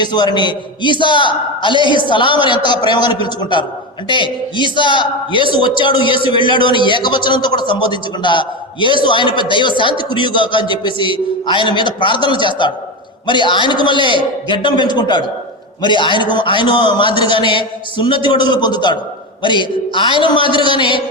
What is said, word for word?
వారిని ఈసా అలైహి సలాం అని ఎంతగా ప్రేమగానే పిలుచుకుంటారు. అంటే ఈసా యేసు వచ్చాడు, యేసు వెళ్ళాడు అని ఏకవచనంతో కూడా సంబోధించకుండా యేసు ఆయనపై దైవ శాంతి కురియుగాక అని చెప్పేసి ఆయన మీద ప్రార్థనలు చేస్తాడు. మరి ఆయనకు మళ్ళీ గెడ్డం పెంచుకుంటాడు. మరి ఆయనకు ఆయన మాదిరిగానే సున్నతి వడుగులు పొందుతాడు. మరి ఆయన మాదిరిగానే